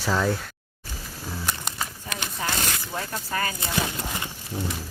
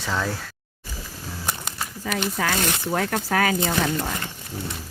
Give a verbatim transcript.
สายสายอีสานนี่สวยกับสายอันเดียวกันบ่